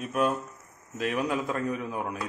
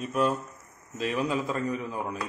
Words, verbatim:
ഇപ്പോൾ ദൈവം നിലത്തിറങ്ങി വരുമെന്ന് പറയണേ.